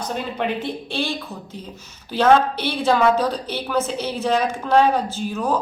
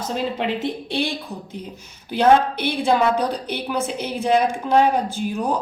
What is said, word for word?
सभी ने पढ़ी थी, एक होती है। तो यहाँ आप एक जमाते हो तो एक में से एक जाएगा कितना आएगा जीरो,